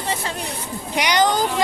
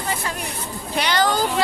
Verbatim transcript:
ठेव